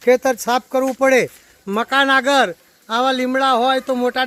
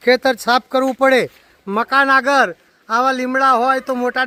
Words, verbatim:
ખેતર સાફ કરવું પડે. મકાન આગળ આવા લીમડા હોય તો મોટા